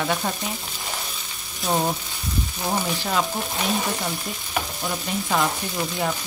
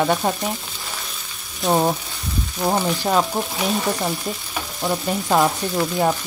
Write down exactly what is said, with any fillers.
ज़्यादा खाते हैं, तो वो हमेशा आपको अपने ही पसंद से और अपने हिसाब से जो भी आप